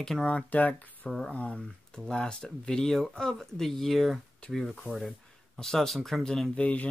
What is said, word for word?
Lycanroc deck for um, the last video of the year to be recorded. I also have some Crimson Invasion.